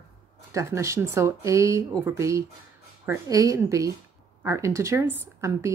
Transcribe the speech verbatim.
definition. So A over B, where A and B are integers and B